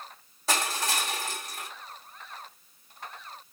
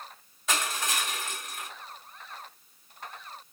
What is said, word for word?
(no speech)